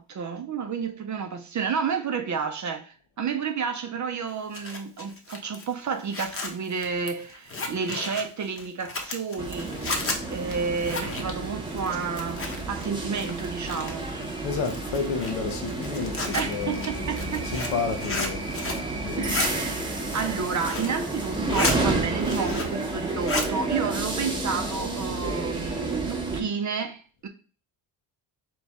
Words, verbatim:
Ah, quindi è proprio una passione. No, a me pure piace. A me pure piace, però io mh, ho- faccio un po' fatica a seguire le ricette, le indicazioni, eh, perché vado molto a, a sentimento, diciamo. Esatto, fai prima andare a sentimenti, eh, si impara tutto. Allora, innanzitutto, va bene, diciamo questo risotto, io avevo pensato eh, zucchine